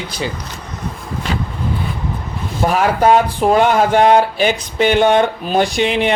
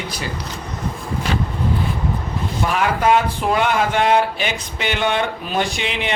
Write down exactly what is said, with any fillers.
भारतात सोळा हजार एक्सपेलर मशीन